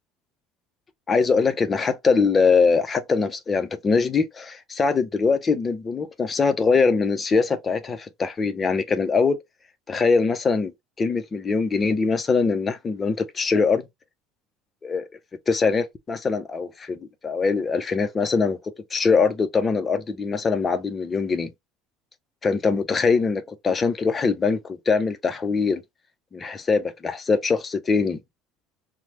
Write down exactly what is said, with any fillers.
عايز اقول لك ان حتى ال حتى نفس يعني التكنولوجيا دي ساعدت دلوقتي ان البنوك نفسها تغير من السياسه بتاعتها في التحويل. يعني كان الاول، تخيل مثلا كلمه مليون جنيه دي، مثلا ان احنا لو انت بتشتري ارض في التسعينات مثلا، او في في اوائل الالفينات مثلا، وكنت بتشتري ارض وثمن الارض دي مثلا معدي المليون جنيه، فانت متخيل انك كنت عشان تروح البنك وتعمل تحويل من حسابك لحساب شخص تاني